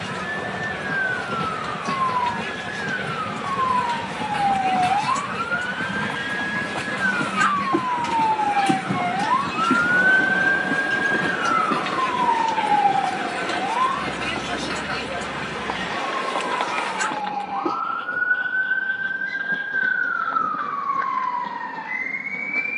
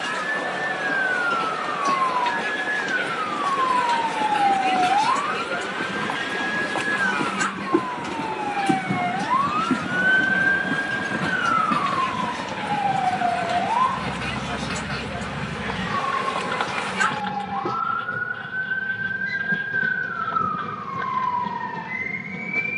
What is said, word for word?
(no speech)